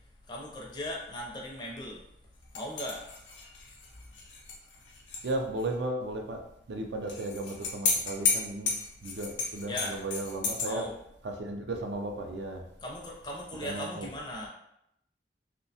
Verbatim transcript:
Kamu kerja nganterin mebel, mau nggak? Ya boleh Pak, boleh Pak. Daripada saya nggak betul sama sekali kan ini juga sudah ya. Bayar lama, saya kasihan juga sama Bapak ya. Kamu kamu kuliah kamu gimana?